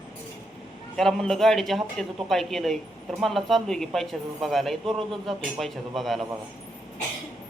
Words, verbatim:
त्याला म्हणलं गाडीच्या हप्त्याचं तो काय केलंय, तर म्हणला चाललोय की पैशाचं बघायला. दररोजच जातोय पैशाचं बघायला बघा.